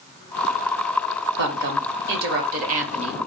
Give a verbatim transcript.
Bum, bum, interrupted Anthony.